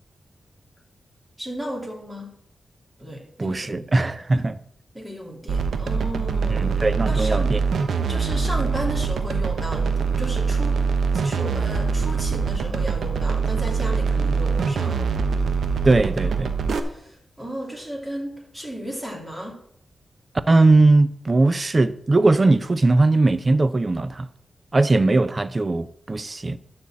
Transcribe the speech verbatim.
是闹钟吗？不对，那个不是。那个用电嗯，哦。对，闹那上钟要电。就是上班的时候会用到，就是出出呃出勤的时候要用到，但在家里可能用不上。对对对。哦，就是跟是雨伞吗？嗯，不是。如果说你出勤的话，你每天都会用到它，而且没有它就不行。